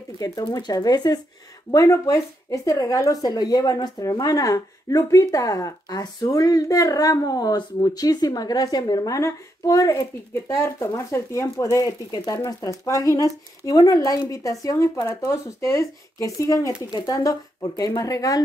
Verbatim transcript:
etiquetó muchas veces. Bueno, pues este regalo se lo lleva nuestra hermana Lupita Azul de Ramos. Muchísimas gracias, mi hermana, por etiquetar, tomarse el tiempo de etiquetar nuestras páginas. Y bueno, la invitación es para todos ustedes que sigan etiquetando porque hay más regalos.